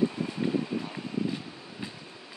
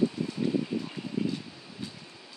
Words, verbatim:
(no speech)